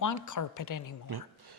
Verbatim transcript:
want carpet anymore. Yeah.